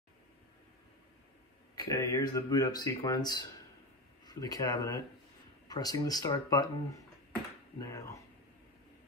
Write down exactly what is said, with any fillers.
Okay, here's the boot up sequence for the cabinet. Pressing the start button now.